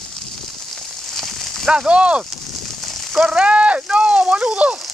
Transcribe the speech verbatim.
¡Las dos! ¡Corre! ¡No, boludo!